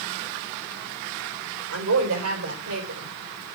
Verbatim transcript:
I'm going to have that paper.